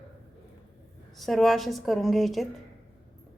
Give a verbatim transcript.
सर्व असेच करून घ्यायचेत.